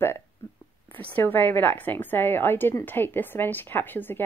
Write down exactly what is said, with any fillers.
but still very relaxing. So I didn't take the Serenity capsules again.